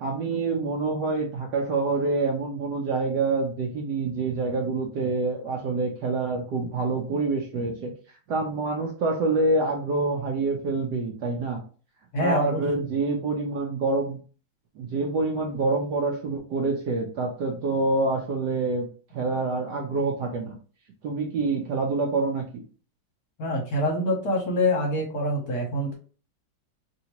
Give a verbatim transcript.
আমি মনে হয় ঢাকা শহরে এমন কোনো জায়গা দেখিনি যে জায়গাগুলোতে আসলে খেলার খুব ভালো পরিবেশ রয়েছে। তা মানুষ তো আসলে আগ্রহ হারিয়ে ফেলবেই, তাই না? হ্যাঁ, আর অবশ্যই। যে পরিমাণ গরম যে পরিমাণ গরম পড়া শুরু করেছে তাতে তো আসলে খেলার আর আগ্রহ থাকে না। তুমি কি খেলাধুলা করো নাকি? হ্যাঁ, খেলাধুলা তো আসলে আগে করা হতো, এখন